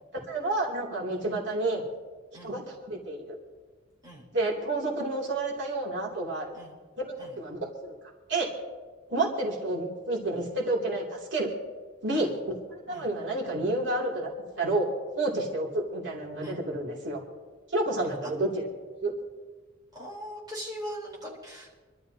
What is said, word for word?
例えばなんか道端に人が倒れている、うん、で盗賊に襲われたような跡がある、ヘビタッチはどうするか。 A、 困ってる人を見て見捨てておけない、助ける。 B、 見つかれたのには何か理由があるだろう、放置しておくみたいなのが出てくるんですよ。ひろこさんだったらどっちですか？あ、私はなんか